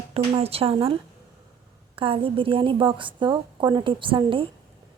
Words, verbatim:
To my channel. ఖాళీ బిర్యానీ బాక్స్తో కొన్ని tips అండి.